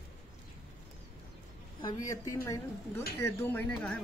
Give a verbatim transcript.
अभी ये तीन महीने दो, ये दो महीने का है।